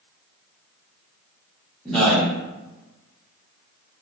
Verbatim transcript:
nine